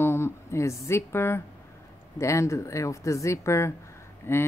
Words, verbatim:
um, a zipper, the end of the zipper, and